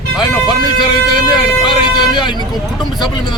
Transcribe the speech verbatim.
ఆయన ఫర్నిచర్ అయితే ఏమి, ఆయన కార్ అయితే ఏమి, ఆయన కుటుంబ సభ్యుల మీద